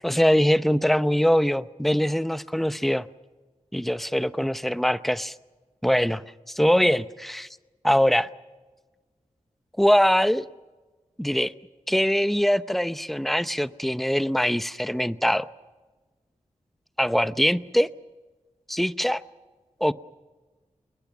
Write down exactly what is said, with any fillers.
O sea, dije, de pronto era muy obvio. Vélez es más conocido y yo suelo conocer marcas. Bueno, estuvo bien. Ahora, ¿cuál, diré, qué bebida tradicional se obtiene del maíz fermentado? ¿Aguardiente, chicha o